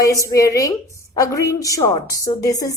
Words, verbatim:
is wearing a green short. So this is